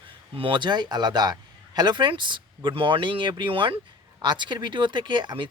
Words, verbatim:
মজাই আলাদা। Hello friends, good morning everyone. আজকের ভিডিও থেকে আমি